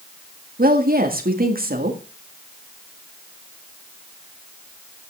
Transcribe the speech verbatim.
Well, yes, we think so.